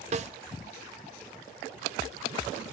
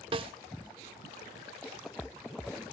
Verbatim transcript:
(no speech)